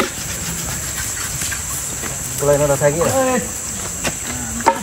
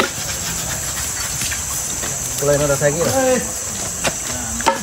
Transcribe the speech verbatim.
Lên nó là thay cái này.